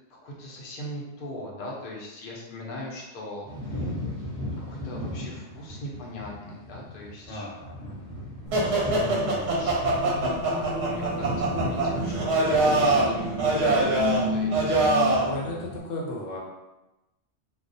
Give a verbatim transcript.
Какое-то совсем не то, да, то есть я вспоминаю, что какой-то вообще вкус непонятный, да, то есть А. Ай-я, ай-я-я, ай-я. Ну, это такое бывает.